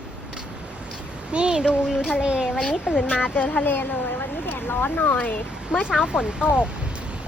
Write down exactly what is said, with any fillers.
นี่ดูวิวทะเลวันนี้ตื่นมาเจอทะเลเลยวันนี้แดดร้อนหน่อยเมื่อเช้าฝนตก